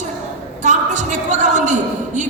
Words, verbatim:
Competition ఎక్కువగా ఉంది. ఈ